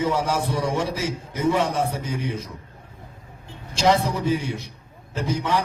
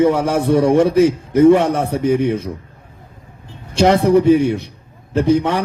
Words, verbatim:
یو الله زورور دی د یو الله څخه بیریږو چا څخه وبیریږو د بې ایمان